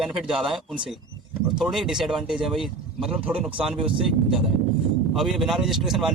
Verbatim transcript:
Benefit ज़्यादा है उनसे, और थोड़े डिसएडवांटेज है भाई, मतलब थोड़े नुकसान भी उससे ज़्यादा है। अब ये बिना रजिस्ट्रेशन वाले